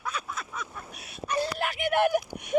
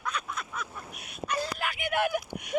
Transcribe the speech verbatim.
Ang laki nun!